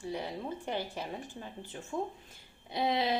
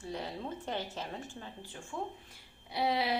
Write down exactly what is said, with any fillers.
المول تاعي كامل كما راكم تشوفوا. آه